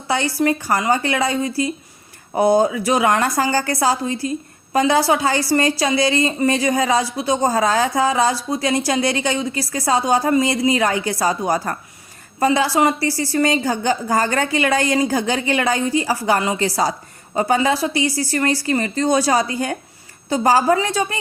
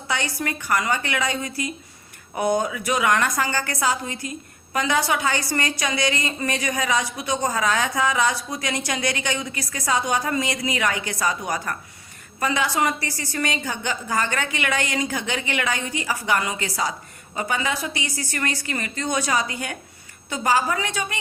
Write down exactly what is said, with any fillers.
सत्ताईस में खानवा की लड़ाई हुई थी और जो राणा सांगा के साथ हुई थी। पंद्रह सौ अट्ठाईस में चंदेरी में जो है राजपूतों को हराया था। राजपूत यानी चंदेरी का युद्ध किसके साथ हुआ था? मेदिनी राय के साथ हुआ था। पंद्रह सौ उनतीस ईस्वी में घाघरा की लड़ाई यानी घग्गर की लड़ाई हुई थी अफगानों के साथ और पंद्रह सौ तीस ईस्वी में इसकी मृत्यु हो जाती है। तो बाबर ने जो अपनी